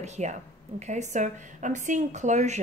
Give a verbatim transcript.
here. Okay, so I'm seeing closure